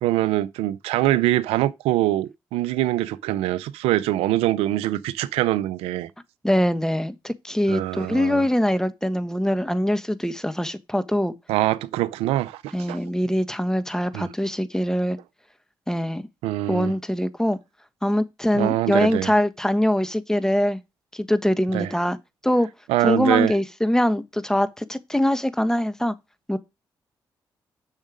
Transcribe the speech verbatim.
그러면은 좀 장을 미리 봐놓고 움직이는 게 좋겠네요. 숙소에 좀 어느 정도 음식을 비축해 놓는 게. 네네. 특히 또 어, 일요일이나 이럴 때는 문을 안 열 수도 있어서 슈퍼도 아, 또 그렇구나. 네, 미리 장을 잘 음, 봐두시기를 네, 음, 조언드리고 아무튼 아, 여행 네네. 잘 다녀오시기를 네. 기도드립니다. 또 아, 궁금한 게 네. 있으면 또 저한테 채팅하시거나 해서